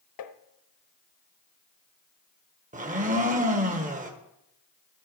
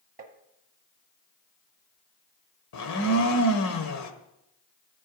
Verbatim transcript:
(no speech)